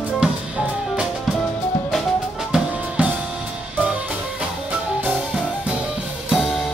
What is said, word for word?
(no speech)